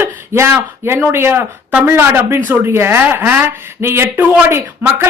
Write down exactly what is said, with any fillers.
என்னுடைய தமிழ்நாடு அப்படின்னு சொல்றிய, நீ எட்டு கோடி மக்கள்